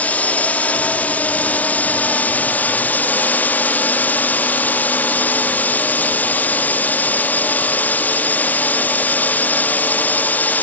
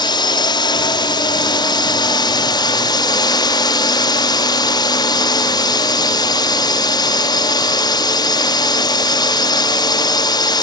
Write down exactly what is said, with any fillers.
(no speech)